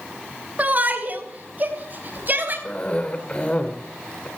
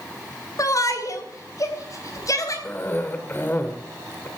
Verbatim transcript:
Who are you? Get, get away!